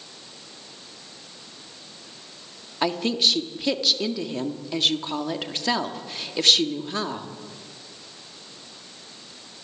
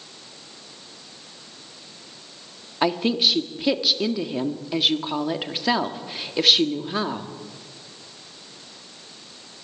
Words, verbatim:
I think she'd pitch into him, as you call it, herself, if she knew how.